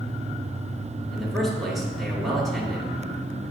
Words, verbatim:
In the first place, they are well attended,